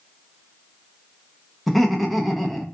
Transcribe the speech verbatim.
(no speech)